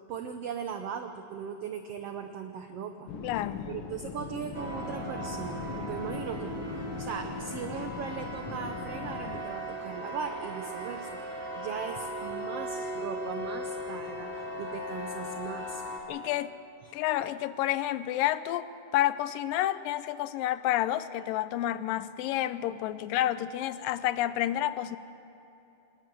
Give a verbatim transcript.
pone un día de lavado porque uno no tiene que lavar tantas ropas. Claro. Pero entonces cuando tú vives con otra persona, te imagino que, o sea, si un ejemplo le toca fregar, a ti te va a tocar lavar y viceversa. Ya es más ropa, más carga y te cansas más. Y que, claro, y que por ejemplo, ya tú para cocinar tienes que cocinar para dos, que te va a tomar más tiempo, porque claro, tú tienes hasta que aprender a cocinar